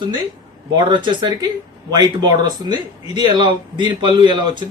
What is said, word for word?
వస్తుంది. బార్డర్ వచ్చేసరికి white border వస్తుంది. ఇది ఎలా దీని పళ్ళు ఎలా వచ్చింది